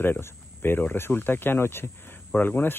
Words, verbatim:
potreros. Pero resulta que anoche, por alguna